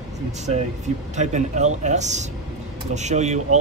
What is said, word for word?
Let's say if you type in L S, it'll show you all